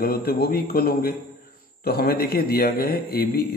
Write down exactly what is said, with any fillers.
होते वो भी इक्वल होंगे। तो हमें देखिए दिया गया है ए बी